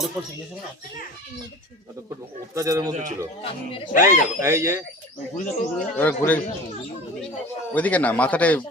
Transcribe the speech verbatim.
অত্যাচারের মধ্যে ছিল। এই দেখো এই যে ঘুরে ওইদিকে না মাথাটায়